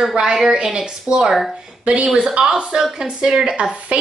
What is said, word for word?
writer and explorer, but he was also considered a